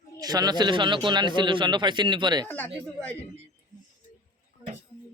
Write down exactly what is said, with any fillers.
স্বর্ণ ছিল, স্বর্ণ কোন আনি ছিল, স্বর্ণ পাইছেন নি পরে?